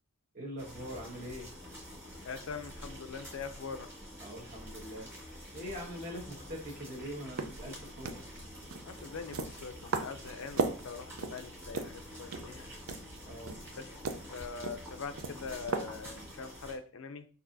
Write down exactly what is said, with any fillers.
ايه الاخبار؟ عامل ايه؟ يا تمام، الحمد لله. انت ايه اخبارك؟ اهو الحمد لله. ايه يا عم مالك مختفي كده ليه؟ ما بتسألش خالص. عارف الدنيا بس كنت قاعد زهقان وبتاع، رحت بعت اي حاجه كويسه. اه. بس فتابعت كده كام حلقه انمي.